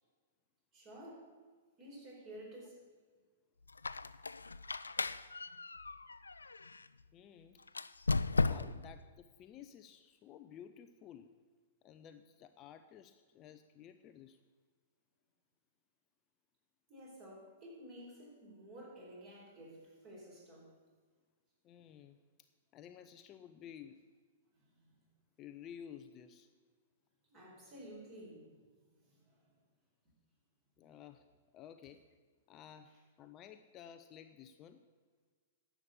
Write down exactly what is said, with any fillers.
Sure, please check, here it is. Hmm. Wow, that the finish is so beautiful, and that the artist has created this. Yes, sir. It makes it more elegant gift for your sister. Hmm. I think my sister would be reuse this. Absolutely. Uh, okay. Uh, I might uh, select this one.